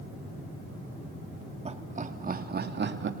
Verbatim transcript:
(no speech)